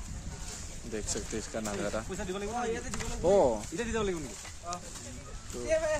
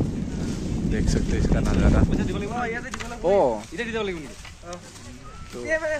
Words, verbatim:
देख सकते हैं इसका नज़ारा। ओ तो